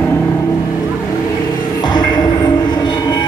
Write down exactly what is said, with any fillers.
(no speech)